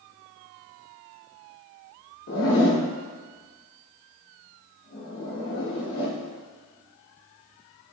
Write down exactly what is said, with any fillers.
(no speech)